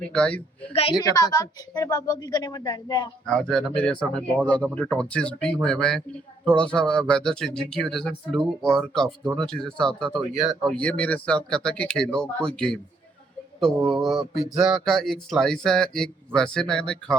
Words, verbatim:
guys ये मेरे पापा मेरे पापा की गले में दर्द है आज है ना मेरे असर में बहुत ज्यादा मुझे टॉन्सिस भी हुए हैं थोड़ा सा वेदर चेंजिंग की वजह से फ्लू और कफ दोनों चीजें साथ साथ हुई है और ये मेरे साथ कहता है कि खेलो कोई गेम तो पिज्जा का एक स्लाइस है एक वैसे मैंने खा